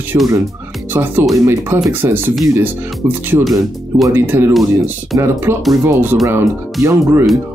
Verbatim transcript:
children, so I thought it made perfect sense to view this with children who are the intended audience. Now the plot revolves around young Gru,